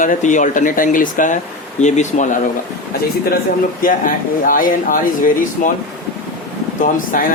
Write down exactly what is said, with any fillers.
है तो ये ऑल्टरनेट एंगल इसका है, ये भी स्मॉल आर होगा। अच्छा इसी तरह से हम लोग क्या आई and are is very small, तो हम साइन